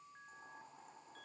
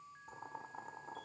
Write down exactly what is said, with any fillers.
(no speech)